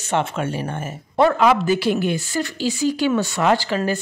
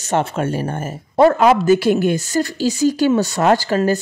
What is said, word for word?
साफ कर लेना है। और आप देखेंगे सिर्फ इसी के मसाज करने